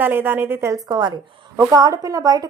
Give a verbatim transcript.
లేదా అనేది తెలుసుకోవాలి. ఒక ఆడపిల్ల బయటకు